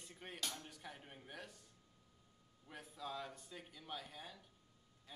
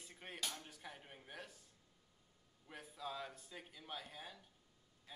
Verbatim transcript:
Basically, I'm just kind of doing this with uh, the stick in my hand.